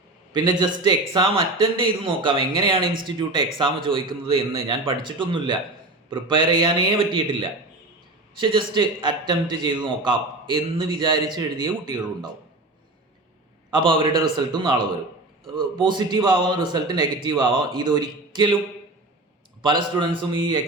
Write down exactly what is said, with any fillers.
പിന്നെ just exam attend ചെയ്ത് നോക്കാം എങ്ങനെയാണ് ഇൻസ്റ്റിറ്റ്യൂട്ട് എക്സാം ചോദിക്കുന്നത് എന്ന്. ഞാൻ പഠിച്ചിട്ടൊന്നുമില്ല, പ്രിപ്പയർ ചെയ്യാനേ പറ്റിയിട്ടില്ല. പക്ഷെ ജസ്റ്റ് അറ്റംപ്റ്റ് ചെയ്ത് നോക്കാം എന്ന് വിചാരിച്ച് എഴുതിയ കുട്ടികളും ഉണ്ടാവും. അപ്പോൾ അവരുടെ റിസൾട്ടും നാളെ വരും. പോസിറ്റീവ് ആവാം, റിസൾട്ട് നെഗറ്റീവ് ആവാം. ഇതൊരിക്കലും പല സ്റ്റുഡൻസും ഈ